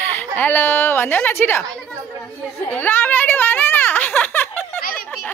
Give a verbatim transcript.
Hello भन्देऊ न छिटो राम्ररी भन न।